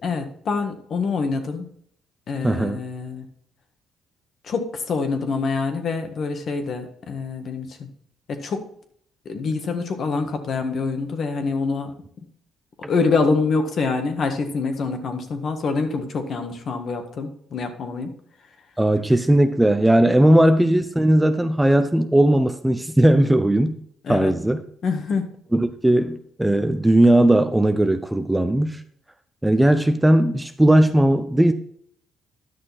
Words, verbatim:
Evet, ben onu oynadım. Hı hı. Ee, Çok kısa oynadım ama yani ve böyle şeydi e, benim için. Ya çok bilgisayarımda çok alan kaplayan bir oyundu ve hani onu öyle bir alanım yoktu yani. Her şeyi silmek zorunda kalmıştım falan. Sonra dedim ki bu çok yanlış şu an bu yaptım. Bunu yapmamalıyım. Aa, kesinlikle. Yani MMORPG senin zaten hayatın olmamasını isteyen bir oyun Evet. tarzı. Buradaki e, dünya da ona göre kurgulanmış. Yani gerçekten hiç bulaşmadıysan